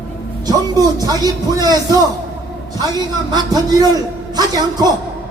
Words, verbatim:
전부 자기 분야에서 자기가 맡은 일을 하지 않고